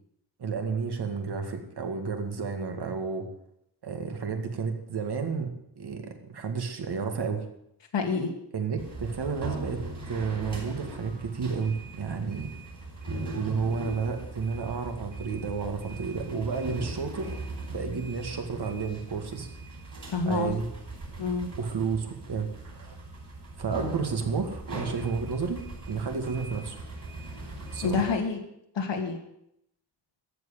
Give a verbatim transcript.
الانيميشن جرافيك او الجرافيك ديزاينر او آه، الحاجات دي كانت زمان آه، محدش يعرفها قوي. حقيقي. النت خلى الناس بقت آه، موجودة في حاجات كتير قوي يعني، اللي هو انا بدأت ان انا اعرف عن طريق ده واعرف عن طريق ده، وبقى اللي مش شاطر بقى يجيب ناس شاطرة تعلمه كورسز فاهمة قصدي. عادي مم. وفلوس وبتاع. فأكبر استثمار أنا شايفه من وجهة نظري إن حد يستثمر في نفسه ده الصراحة. حقيقي، ده حقيقي.